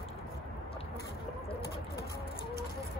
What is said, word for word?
(no speech)